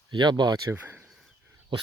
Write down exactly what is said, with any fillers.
Я бачив.